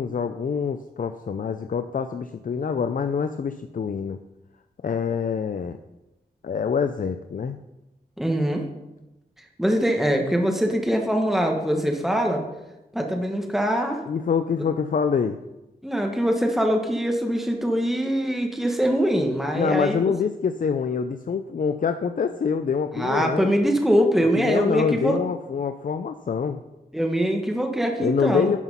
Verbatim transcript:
alguns profissionais, igual que tá substituindo agora, mas não é substituindo. É, é o exemplo, né? Uhum. Você tem, é, porque você tem que reformular o que você fala para também não ficar. E foi o que foi que eu falei. Não, que você falou que ia substituir e que ia ser ruim, mas Não, mas aí eu não você. disse que ia ser ruim, eu disse um, um que aconteceu, eu dei uma Ah, pois opinião. me desculpe, eu me, Não, eu me não, eu dei equivoquei. uma, uma formação. Eu me equivoquei aqui Eu não dei então.